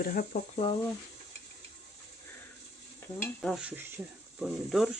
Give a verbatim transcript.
Trochę poklała. To dalszy pomidor.